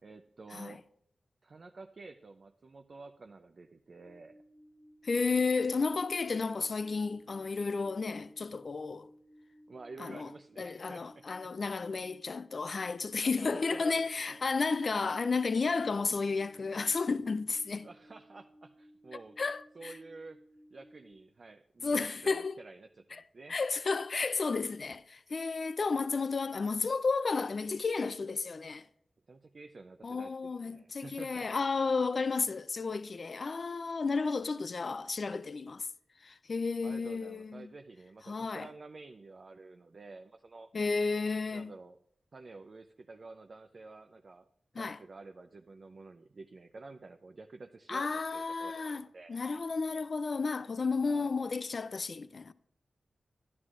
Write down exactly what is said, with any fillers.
えっと、はい。田中圭と松本若菜が出てて、へえ、田中圭ってなんか最近、あの、いろいろね、ちょっとこう、まあ、いろいろありまあの、すね。誰、あの、あの、長野めいちゃんと、はい、ちょっといろいろね、あ、なんか、あ、なんか似合うかも、そういう役。あ、そうなんですね。もう、そういう役に、はい、そう、マッチなキャラになっちゃってますね。そう、そうですね。へえ、と、松本若、あ松本若菜ってめっちゃ綺麗な人ですよね。めちゃめちゃ綺麗ですよね。私大好きでおー、めっすね。ちゃ綺麗。あー、わかります。すごい綺麗。あー、なるほど。ちょっとじゃあ、調べてみます。ありがとうございます。はい、へえ、ぜひね、また特は番がメインではあるので、まあ、その、い。へなんだえ、ろう、種を植え付けた側の男性は、なんか、チャンスはい。があれば自分のものにできないかな、みたいな、こう、略奪しようとしてるところでもあるのあー、で、なるほど、なるほど。まあ、子供ももうできちゃったし、みたいな。